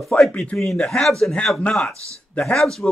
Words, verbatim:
fight between the haves and have-nots. The haves will